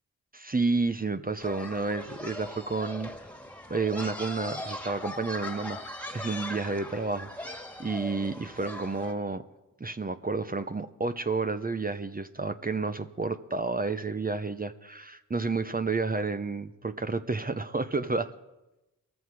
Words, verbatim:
Sí, sí me pasó una vez. Esa fue con eh, una, una, o sea, estaba acompañando a mi mamá en un viaje de trabajo y, y fueron como, ush, no me acuerdo, fueron como ocho horas de viaje y yo estaba que no soportaba ese viaje ya. No soy muy fan de viajar en, por carretera, la verdad.